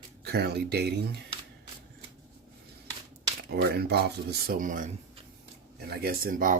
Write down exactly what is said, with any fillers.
currently dating or involved with someone, and I guess involved